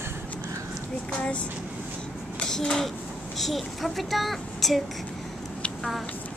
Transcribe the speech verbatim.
because he he Papa Don took uh,